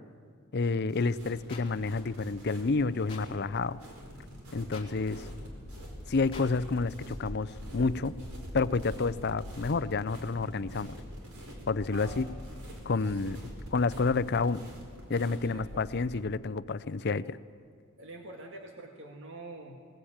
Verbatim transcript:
eh, el estrés que ella maneja es diferente al mío, yo soy más relajado. Entonces, sí hay cosas como las que chocamos mucho, pero pues ya todo está mejor, ya nosotros nos organizamos, por decirlo así, con, con las cosas de cada uno. Ella ya me tiene más paciencia y yo le tengo paciencia a ella.